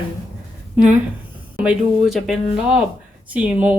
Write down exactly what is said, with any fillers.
นะไปดูจะเป็นรอบสี่โมง